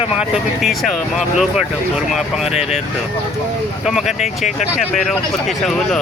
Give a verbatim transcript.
Mga two fifty isa, oh, mga bluebird, oh, puro mga pangarere ito. Ito maganda yung checker niya, pero puti sa ulo.